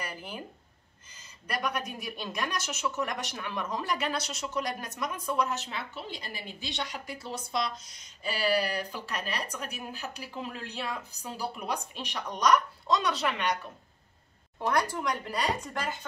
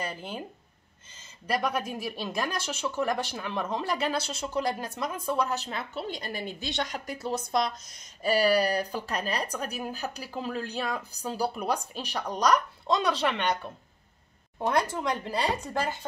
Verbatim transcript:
دابا غادي ندير ان غاناش شوكولا باش نعمرهم. لا غاناش شوكولا بنات ما غنصورهاش معكم لانني ديجا حطيت الوصفه آه في القناه، غادي نحط لكم لو لين في صندوق الوصف ان شاء الله ونرجع معكم. وهانتوما البنات البارح